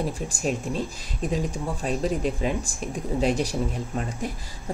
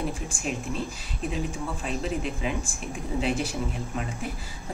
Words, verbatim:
Benefits ಹೇಳ್ತೀನಿ. ಇದರಲ್ಲಿ ತುಂಬ ಫೈಬರ್ ಇದೆ ಫ್ರೆಂಡ್ಸ್, ಇದು ಡೈಜೆಷನ್ಗೆ ಹೆಲ್ಪ್ ಮಾಡುತ್ತೆ.